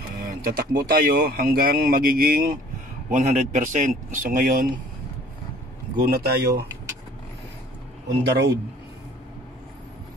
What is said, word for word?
Uh, tatakbo tayo hanggang magiging one hundred percent. So ngayon, go na tayo on the road.